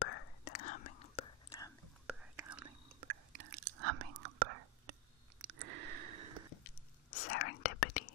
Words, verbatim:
hummingbird, hummingbird, hummingbird, hummingbird. Serendipity,